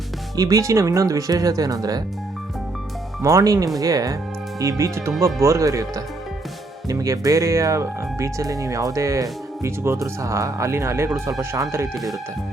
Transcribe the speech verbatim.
ಈ ಬೀಚಿನ ಇನ್ನೊಂದು ವಿಶೇಷತೆ ಏನಂದರೆ, ಮಾರ್ನಿಂಗ್ ನಿಮಗೆ ಈ ಬೀಚ್ ತುಂಬ ಬೋರ್ಗರಿಯುತ್ತೆ. ನಿಮಗೆ ಬೇರೆಯ ಬೀಚಲ್ಲಿ ನೀವು ಯಾವುದೇ ಬೀಚ್ಗೆ ಹೋದ್ರೂ ಸಹ ಅಲ್ಲಿನ ಅಲೆಗಳು ಸ್ವಲ್ಪ ಶಾಂತ ರೀತಿಯಲ್ಲಿ ಇರುತ್ತೆ.